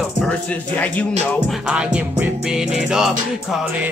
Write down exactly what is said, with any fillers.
Versus, yeah, you know, I am ripping it up. Call it